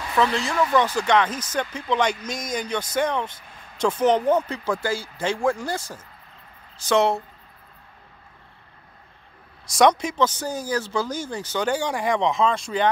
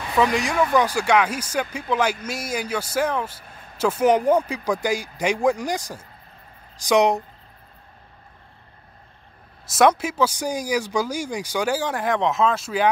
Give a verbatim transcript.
From the universal God, he sent people like me and yourselves to forewarn people, but they, they wouldn't listen. So some people seeing is believing, so they're going to have a harsh reality.